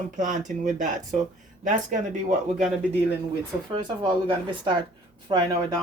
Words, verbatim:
planting with that. So that's going to be what we're going to be dealing with. So first of all, we're going to be start frying our